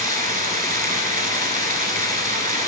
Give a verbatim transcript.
(no speech)